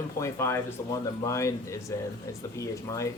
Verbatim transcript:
seven point five is the one that mine is in, is the pH. My